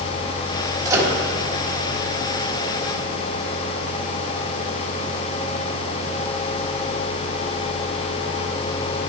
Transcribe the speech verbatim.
(no speech)